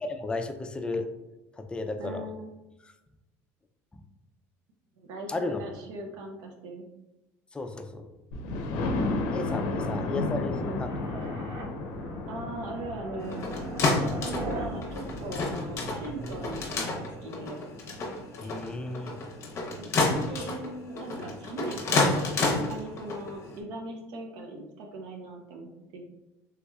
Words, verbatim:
でも外食する家庭だから、あるのが習慣化してる。そうそうそう。A さんってさ、癒される習慣とかああ、あるある。目しちゃうから行きたくないなって思って